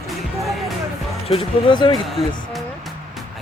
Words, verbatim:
Çocukluğunuza mı gittiniz? Evet.